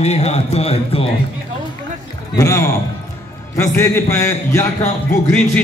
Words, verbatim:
Miha, to je to. Bravo. Naslednji pa je Jaka Vogrinčič.